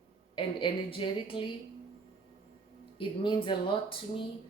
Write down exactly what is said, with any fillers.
and energetically, it means a lot to me